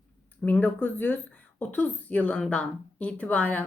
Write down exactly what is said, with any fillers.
bin dokuz yüz otuz yılından itibaren